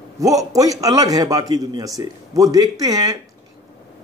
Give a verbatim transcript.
वो कोई अलग है बाकी दुनिया से। वो देखते हैं